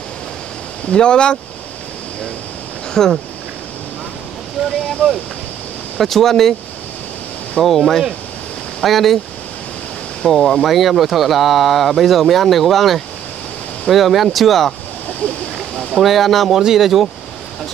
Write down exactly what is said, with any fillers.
Đi đâu bác? Ừ. Chưa đi em ơi. Các chú ăn đi. Ồ mày. Anh ăn đi. Ồ mấy anh em đội thợ là bây giờ mới ăn này cô bác này. Bây giờ mới ăn trưa à? Hôm nay ăn món gì đây chú?